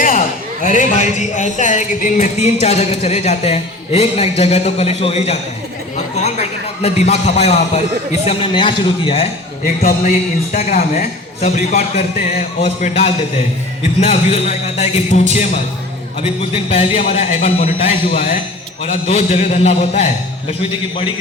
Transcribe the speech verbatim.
अरे भाई जी ऐसा है कि दिन में तीन चार जगह चले जाते हैं, एक ना एक जगह तो कलेश हो ही जाते हैं। अब कौन बैठे था अपना दिमाग खपाए वहाँ पर, इससे हमने नया शुरू किया है। एक तो अपना ये इंस्टाग्राम है, सब रिकॉर्ड करते हैं और उस पर डाल देते हैं। इतना व्यूज आता है कि पूछिए मत। अभी कुछ दिन पहले हमारा अकाउंट मोनेटाइज हुआ है और अब दो जगह धंधा होता है। लक्ष्मी जी की बड़ी